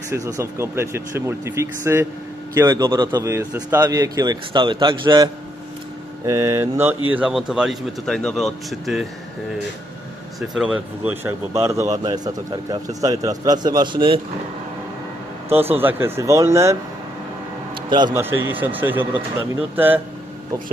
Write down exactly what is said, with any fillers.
To są w komplecie trzy multifixy, kiełek obrotowy jest w zestawie, kiełek stały także. No i zamontowaliśmy tutaj nowe odczyty cyfrowe w dwóch osiach, bo bardzo ładna jest ta tokarka. Przedstawię teraz pracę maszyny. To są zakresy wolne. Teraz ma sześćdziesiąt sześć obrotów na minutę.